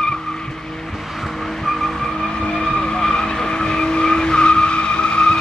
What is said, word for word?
(no speech)